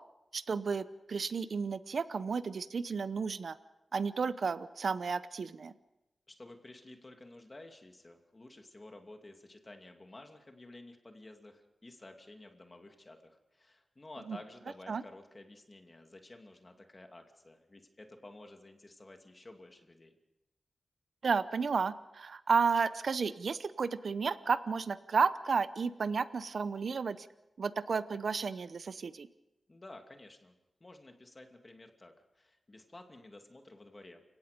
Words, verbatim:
чтобы пришли именно те, кому это действительно нужно, а не только вот самые активные. Чтобы пришли только нуждающиеся, лучше всего работает сочетание бумажных объявлений в подъездах и сообщения в домовых чатах. Ну а Мгм. также добавь Хорошо. короткое объяснение, зачем нужна такая акция, ведь это поможет заинтересовать еще больше людей. Да, поняла. А скажи, есть ли какой-то пример, как можно кратко и понятно сформулировать вот такое приглашение для соседей? Да, конечно. Можно написать, например, так. Бесплатный медосмотр во дворе.